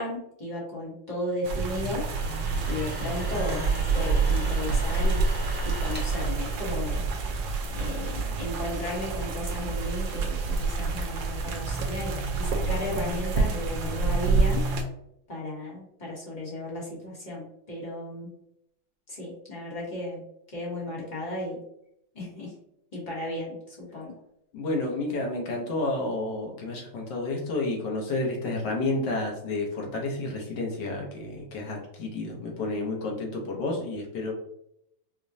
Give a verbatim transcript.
iba con todo definido y de pronto fue improvisar y, y conocerme, como eh, encontrarme con cosas de mí que quizás no conocía y sacar herramientas de donde no había para, para sobrellevar la situación. Pero sí, la verdad que quedé muy marcada y, y para bien, supongo. Bueno, Mica, me encantó que me hayas contado esto y conocer estas herramientas de fortaleza y resiliencia que, que has adquirido. Me pone muy contento por vos y espero